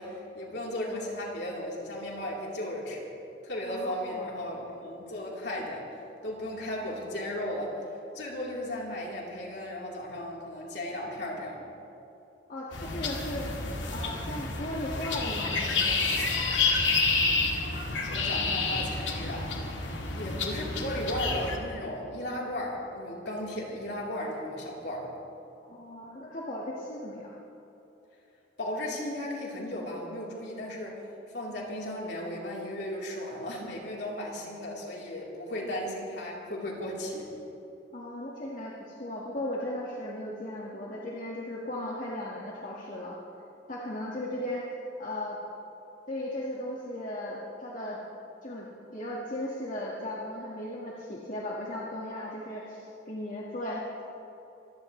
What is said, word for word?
也不用做任何其他别的东西，像面包也可以就着吃，特别的方便，然后做的快一点，都不用开火去煎肉了，最多就是再买一点培根，然后早上可能煎一两片这样。哦，它这个是啊，像所有的料理。我想看它的材质啊，也不是玻璃罐的，是那种易拉罐，那种钢铁的易拉罐的那种小罐。哦，那它保质期怎么样？保质期应该可以很久吧，我没有注意，但是放在冰箱里面，我一般一个月就吃完了，每个月都要买新的，所以不会担心它会不会过期。哦，那听起来不错。不过我真的是没有见过，在这边就是逛了快两年的超市了，它可能就是这边呃，对于这些东西它的这种比较精细的加工还没那么体贴吧，不像东亚就是给你做